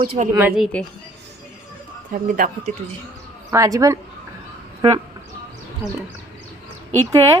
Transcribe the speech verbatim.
पोचवाली माझी इथे थांब मी दाखवते तुझी माझी पण इथे